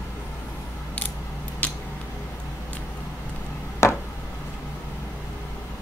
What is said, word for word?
(no speech)